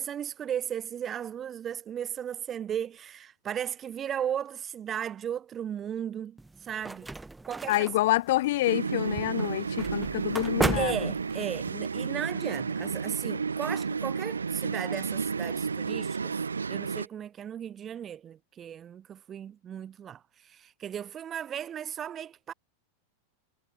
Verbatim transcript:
começando a escurecer, assim, as luzes vai começando a acender, parece que vira outra cidade, outro mundo, sabe? Qualquer ah, igual a Torre Eiffel, né, à noite, quando fica tudo iluminado. É, é, e não adianta, assim, eu acho que qualquer cidade dessas cidades turísticas, eu não sei como é que é no Rio de Janeiro, né, porque eu nunca fui muito lá. Quer dizer, eu fui uma vez, mas só meio que